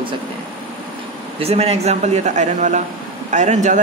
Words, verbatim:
सकते हैं। जैसे मैंने एग्जांपल दिया था आयरन वाला, आयरन ज़्यादा